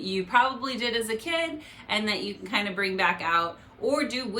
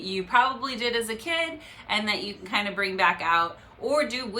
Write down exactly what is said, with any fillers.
you probably did as a kid and that you can kind of bring back out or do with